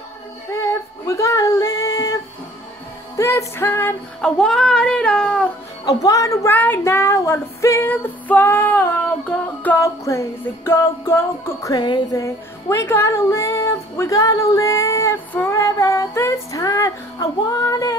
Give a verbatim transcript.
If we're gonna live this time, I want it all. I want it right now. I wanna feel the fall. Go, go crazy, go, go, go crazy. We gotta live, we gotta live forever this time. I want it.